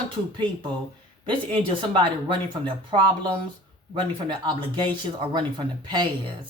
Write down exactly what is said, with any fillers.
to people, this is just somebody running from their problems, running from their obligations, or running from the past.